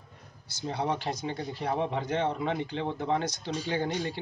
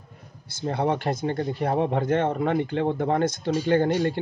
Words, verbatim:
इसमें हवा खींचने के, देखिए हवा भर जाए और ना निकले, वो दबाने से तो निकलेगा नहीं, लेकिन